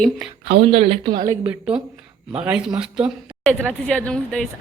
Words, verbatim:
खाऊन झालं लाईक तुम्हाला एक भेटतो बघायच मस्त रात्रीची अजून